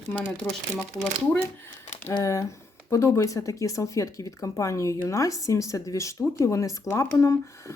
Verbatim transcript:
У мене трошки макулатури. Подобаються такі салфетки від компанії Юнайс, сімдесят дві штуки, вони з клапаном.